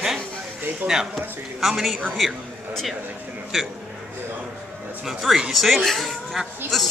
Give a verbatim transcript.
Okay? Now, how many are here? Two. Two. No, three, you see? Now, this